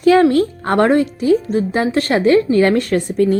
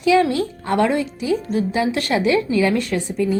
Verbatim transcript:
আজকে আমি আবারও একটি দুর্দান্ত স্বাদের নিরামিষ রেসিপি নিয়ে